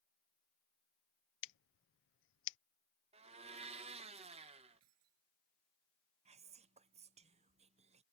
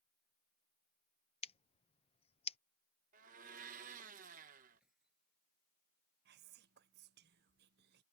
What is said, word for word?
As secrets do, it leaks.